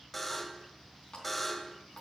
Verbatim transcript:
(no speech)